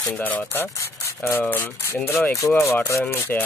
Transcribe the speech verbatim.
వచ్చిన తర్వాత ఇందులో ఎక్కువగా వాటర్ అని చేయాలి.